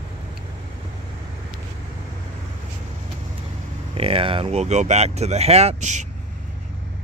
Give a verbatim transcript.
And we'll go back to the hatch.